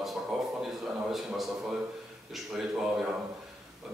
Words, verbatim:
Das verkauft man, dieses eine Häuschen, was da voll gesprayt war. Wir haben